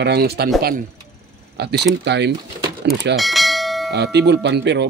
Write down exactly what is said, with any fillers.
parang stand pan. At the same time, ano siya, uh, table pan pero